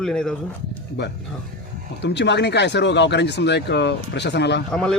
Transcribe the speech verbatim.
नाहीत अजून. बरं, मग तुमची मागणी काय सर्व गावकऱ्यांची समजा एक प्रशासनाला? आम्हाला